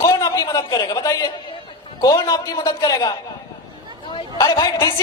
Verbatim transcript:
कौन आपकी मदद करेगा? बताइए, कौन आपकी मदद करेगा? अरे भाई डीसी